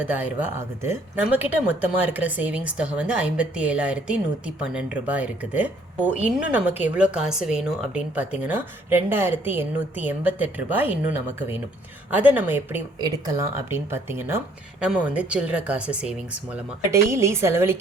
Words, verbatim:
இருபதாயிரம் ரூபாய் ஆகுது. நம்ம கிட்ட மொத்தமாக இருக்கிற சேவிங்ஸ் தொகை வந்து ஐம்பத்தி ஏழாயிரத்தி நூற்றி பன்னெண்டு ரூபாய் இருக்குது. ஓ இன்னும் நமக்கு எவ்வளோ காசு வேணும் அப்படின்னு பார்த்தீங்கன்னா ரெண்டாயிரத்தி எண்ணூற்றி எண்பத்தெட்டு ரூபாய் இன்னும் நமக்கு வேணும். அதை நம்ம எப்படி எடுக்கலாம் அப்படின்னு பார்த்தீங்கன்னா நம்ம வந்து சில்லற காசு சேவிங்ஸ் மூலமாக டெய்லி செலவழிக்க